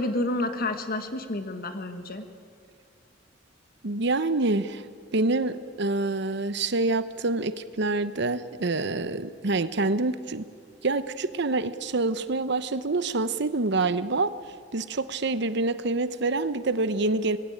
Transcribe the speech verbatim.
bir durumla karşılaşmış mıydın daha önce? Yani benim eee, şey yaptığım ekiplerde eee, hani kendim çü- ya küçükken ben ilk çalışmaya başladığımda şanslıydım galiba. Biz çok şey birbirine kıymet veren bir de böyle yeni gelen